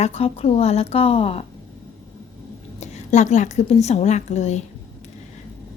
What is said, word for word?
ครอบครัวแล้วก็หลักๆคือเป็นเสาหลักเลย